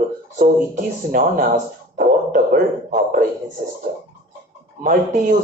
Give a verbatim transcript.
So it is known as portable operating system. Multi-use